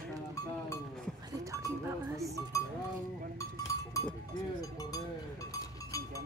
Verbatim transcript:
Are they talking about us?